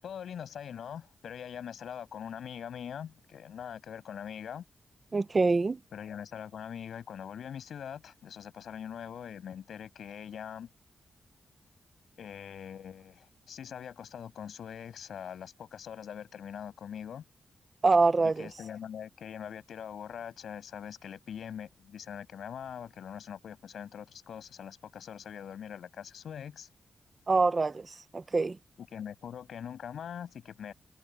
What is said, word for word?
Todo lindo hasta ahí, ¿no? Pero ella ya me instalaba con una amiga mía, que nada que ver con la amiga. Ok. Pero ella me instalaba con una amiga y cuando volví a mi ciudad, después de pasar Año Nuevo, eh, me enteré que ella eh, sí se había acostado con su ex a las pocas horas de haber terminado conmigo. Ah, Y que, esta rayos. ya me- que ella me había tirado borracha, esa vez que le pillé, me, diciéndome que me amaba, que lo nuestro no podía funcionar entre otras cosas, a las pocas horas había ido a dormir a la casa de su ex, Ah, rayos. Ok. y que me juró que nunca más, y que me